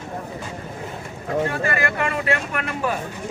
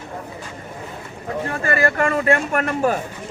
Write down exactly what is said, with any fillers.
અઠ્યોતેર એકાણું tempo number